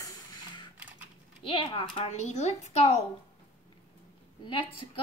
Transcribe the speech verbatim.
Yeah, honey, let's go. Let's go.